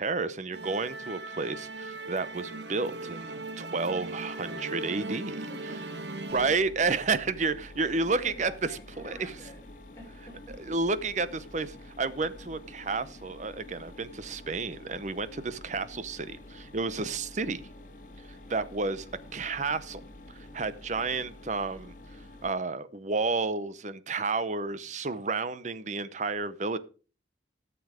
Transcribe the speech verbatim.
Paris, and you're going to a place that was built in twelve hundred A D, right? And you're, you're, you're looking at this place. Looking at this place, I went to a castle. Uh, again, I've been to Spain, and we went to this castle city. It was a city that was a castle, had giant um, uh, walls and towers surrounding the entire village.